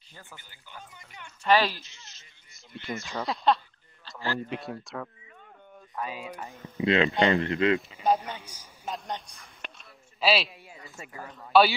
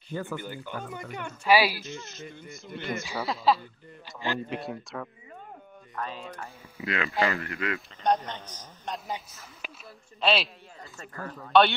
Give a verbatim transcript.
Yes, be like, oh my god. Hey! You became trapped. Someone you became trapped. I, I... Yeah, apparently he did. Mad Max. Mad Max. Hey! Oh, you